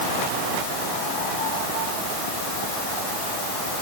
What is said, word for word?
(no speech)